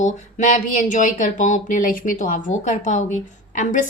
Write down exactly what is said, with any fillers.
मैं भी एंजॉय कर पाऊँ अपने लाइफ में, तो आप वो कर पाओगे। एम्ब्रेस